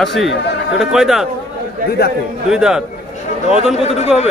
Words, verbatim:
আশি। এটা কয় দাঁত? দুই দাঁত। দুই দাঁত। ওজন কতটুকু হবে?